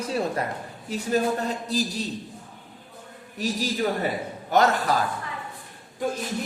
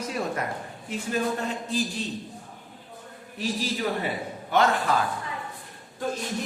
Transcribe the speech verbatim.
से होता है, इसमें होता है ईजी, ईजी जो है और हार्ड। तो ईजी